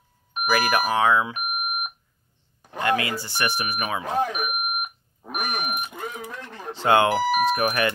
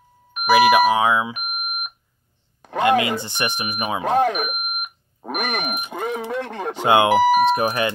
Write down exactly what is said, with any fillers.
Ready to arm. That means the system's normal. So, let's go ahead